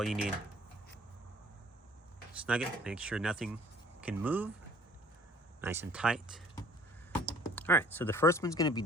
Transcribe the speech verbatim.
All you need. Snug it, make sure nothing can move. Nice and tight. All right, so the first one's gonna be